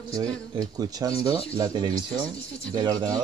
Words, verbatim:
Estoy escuchando la televisión del ordenador.